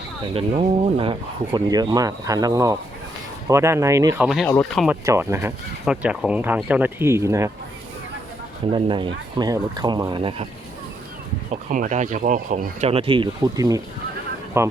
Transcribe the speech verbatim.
ทางด้านโน้นนะผู้คนเยอะมากทางด้านนอกเพราะว่าด้านในนี่เขาไม่ให้เอารถเข้ามาจอดนะฮะนอกจากของทางเจ้าหน้าที่นะครับทางด้านในไม่ให้เอารถเข้ามานะครับเอาเข้ามาได้เฉพาะของเจ้าหน้าที่หรือผู้ที่มี